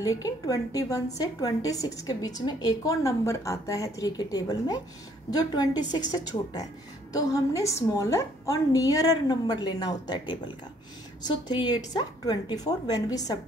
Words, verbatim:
लेकिन इक्कीस से छब्बीस के बीच में एक और नंबर आता है थ्री के टेबल में जो छब्बीस से छोटा है, तो हमने स्मॉलर और नियरर नंबर लेना होता है टेबल का। सो थ्री एट सा ट्वेंटी फोर व्हेन वी सब